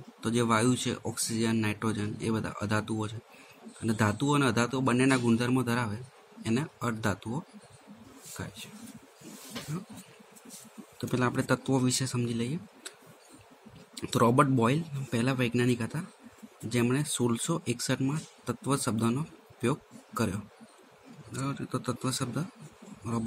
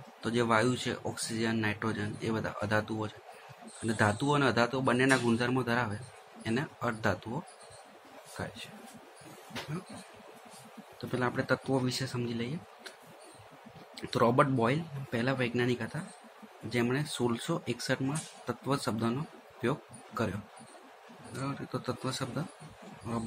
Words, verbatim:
તો જે વાયુ છે ઓક્સિજન, નાઇટ્રોજન એ બધા અધાતુઓ છે. અને ધાતુઓ અને અધાતુઓ બંનેના ગુણધર્મો ધરાવે એને અર્ધધાતુઓ કહે છે. તો પહેલાં આપણે તત્વો વિશે સમજી લઈએ. તો રોબર્ટ બોઇલ પહેલા વૈજ્ઞાનિક હતા જેમણે સોળસો એકસઠમાં તત્વ શબ્દનો ઉપયોગ કર્યો. બરાબર. તો તત્વ શબ્દ